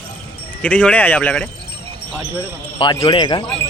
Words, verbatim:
किती जोडे आहे आपल्याकडे? पाच जोडे पाच जोडे आहे का?